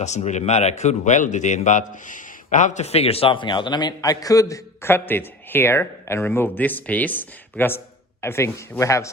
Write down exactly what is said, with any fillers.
doesn't really matter. I could weld it in, but I have to figure something out. And I mean, I could cut it here and remove this piece, because I think we have